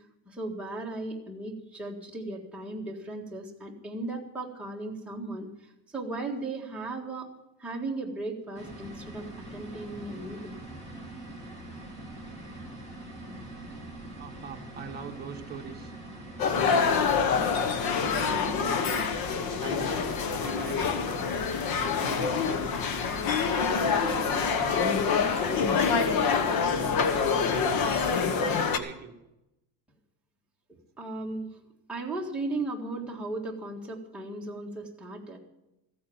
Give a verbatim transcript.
So where I misjudged a time differences and end up uh, calling someone. So while they have uh, having a breakfast instead of attending a meeting. Haha, I love those stories. My friend once told me about a time she tried to call a friend and accidentally forgot her phone. It was humiliating. Um, I was reading about how the concept time zones started.